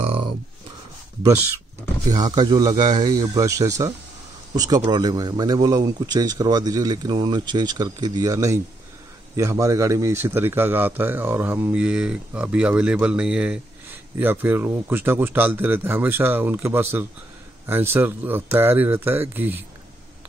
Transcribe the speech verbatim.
Brush यहाँ का जो लगा है ये ब्रश ऐसा उसका प्रॉब्लम है। मैंने बोला उनको चेंज करवा दीजिए, लेकिन उन्होंने चेंज करके दिया नहीं। ये हमारे गाड़ी में इसी तरीका का आता है और हम ये अभी अवेलेबल नहीं है या फिर वो कुछ ना कुछ टालते रहते हैं। हमेशा उनके पास आंसर तैयार ही रहता है कि